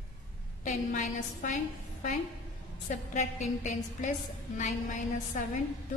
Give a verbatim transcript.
ten minus five, five. Subtracting tens place nine minus seven, two.